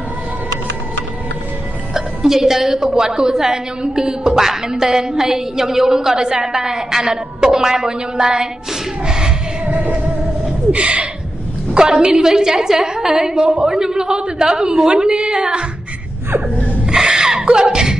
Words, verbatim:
vậy từ phục vụ của xa nhung cứ phục bạn mình tên hay nhung nhung có đời xa tay anh là bụng mai bộ nhung tay còn mình với cha cha hai bố bố nhung lo từ đó muốn nè quật